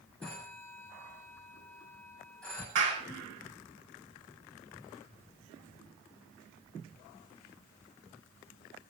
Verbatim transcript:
(no speech)